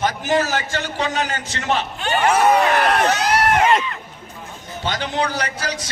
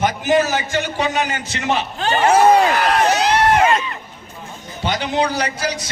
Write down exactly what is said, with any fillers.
పదమూడు లక్షలు కొన్నా నేను సినిమా పదమూడు లక్షలు